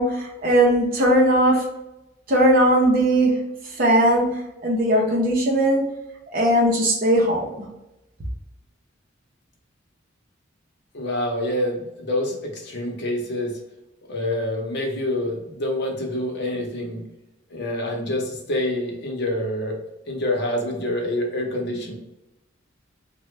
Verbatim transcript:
and turn off turn on the fan and the air conditioning and just stay home. Wow, yeah, those extreme cases uh, make you don't want to do anything, yeah, and just stay in your in your house with your air, air condition.